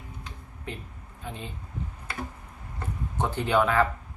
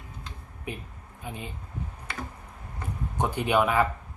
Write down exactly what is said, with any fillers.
ปิดอันนี้กดทีเดียวนะครับ